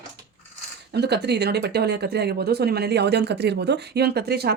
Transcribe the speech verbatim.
ನಮ್ಮದು ಕತ್ರಿ ಇದೆ ನೋಡಿ, ಬಟ್ಟೆ ಹೊಲಿಯೋ ಕತ್ರಿ ಆಗಿರ್ಬೋದು. ಸೊ ನಿಮ್ಮ ಮನೇಲಿ ಯಾವುದೇ ಒಂದು ಕತ್ರಿ ಇರ್ಬೋದು. ಈ ಒಂದು ಕತ್ರಿ ಶಾರ್ಪ್